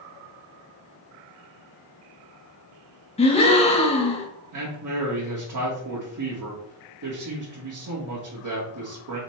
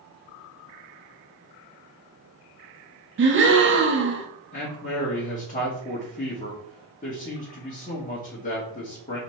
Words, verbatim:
Aunt Mary has typhoid fever. There seems to be so much of that this spring.